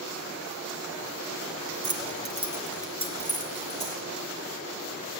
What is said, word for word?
(no speech)